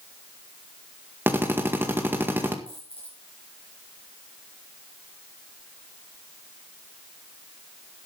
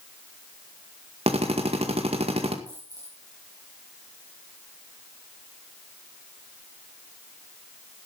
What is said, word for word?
(no speech)